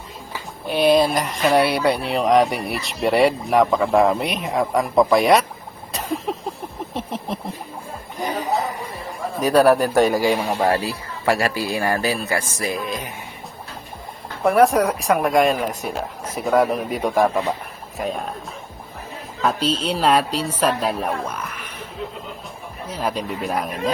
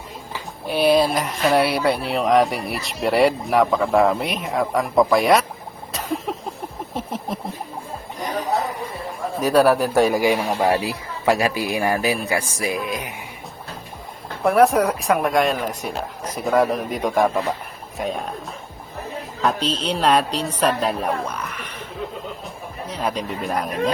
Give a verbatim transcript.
And sa nakikita nyo yung ating H B Red, napakadami at ang papayat. Dito natin to ilagay mga buddy. Paghatiin natin kasi pag nasa isang lagayan lang sila, siguradong hindi to tataba. Kaya hatiin natin sa dalawa. Hindi natin bibilangin yan.